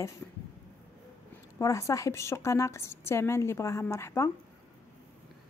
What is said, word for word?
وراه صاحب الشقه ناقص الثمن اللي بغاها مرحبا.